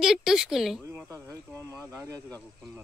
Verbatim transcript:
গিট্টুস কোনে ওই মাথা ভাই তোমার মা দাঁড়িয়ে আছে দেখো কোন